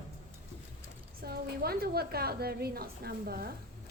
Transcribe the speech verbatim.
So we want to work out the Reynolds number.